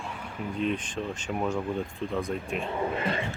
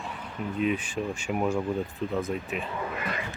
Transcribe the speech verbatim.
Надіюсь, що ще можна буде туди зайти.